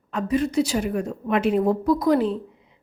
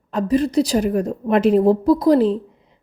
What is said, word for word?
అభివృద్ధి జరగదు. వాటిని ఒప్పుకొని